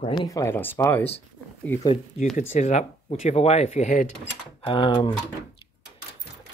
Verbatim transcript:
granny flat, I suppose. You could you could set it up whichever way. If you had um,